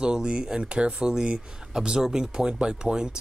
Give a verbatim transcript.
slowly and carefully absorbing point by point